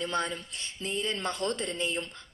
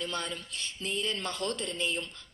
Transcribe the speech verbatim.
ഹനുമാനും നീരൻ മഹോദരനെയും